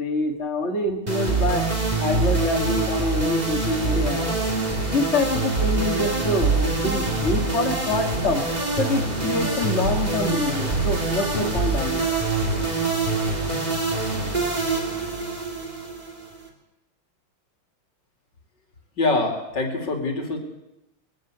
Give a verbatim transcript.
These are only influenced by hydrocarbon monomer. This type of a thing is just so it is good for a short term, but it creates a long term impact. So what's your point on this? Yeah, thank you for beautiful